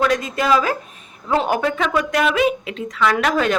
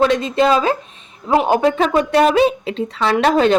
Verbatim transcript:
করে দিতে হবে এবং অপেক্ষা করতে হবে এটি ঠান্ডা হয়ে যাবে।